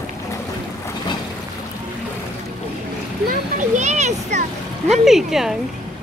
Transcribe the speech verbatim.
Yes! What are you doing?